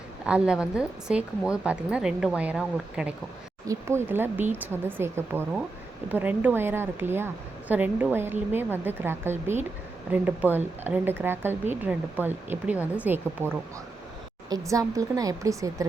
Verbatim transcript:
அதில் வந்து சேர்க்கும் போது பார்த்திங்கன்னா ரெண்டு ஒயராக உங்களுக்கு கிடைக்கும். இப்போது இதில் பீட்ஸ் வந்து சேர்க்க போகிறோம். இப்போ ரெண்டு ஒயராக இருக்கு இல்லையா, ஸோ ரெண்டு ஒயர்லையுமே வந்து கிராக்கல் பீட், ரெண்டு பேர்ல், ரெண்டு கிராக்கல் பீட், ரெண்டு பேர்ல் எப்படி வந்து சேர்க்க போகிறோம். எக்ஸாம்பிளுக்கு நான் எப்படி சேர்த்துருக்கேன்